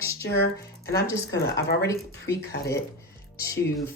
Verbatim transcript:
texture. And I'm just gonna, I've already pre-cut it to